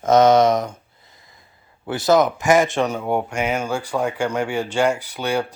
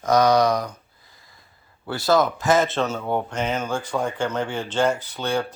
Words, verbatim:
Uh, we saw a patch on the oil pan. It looks like uh, maybe a jack slipped